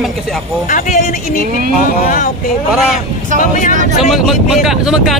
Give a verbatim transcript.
Kasi ako. Ah, kaya yun ang inipit mo. Ah, okay. Para sa mag, mag, magka, so magkano